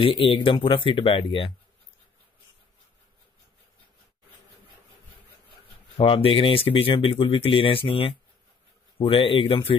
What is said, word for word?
ये एकदम पूरा फिट बैठ गया है। और आप देख रहे हैं इसके बीच में बिल्कुल भी क्लियरेंस नहीं है, पूरा एकदम फिट